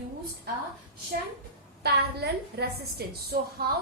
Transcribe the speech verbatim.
used a shunt parallel resistance. So how